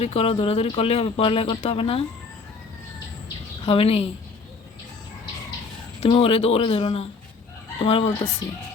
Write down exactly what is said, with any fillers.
করো, দৌড়াদৌড়ি করলে হবে, পড়ালেখা করতে হবে না? হবে নি? তুমি ওরে ওরে ধরো না, তোমার বলতেছি।